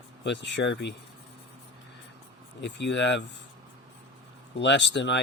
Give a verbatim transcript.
with a Sharpie. If you have less than I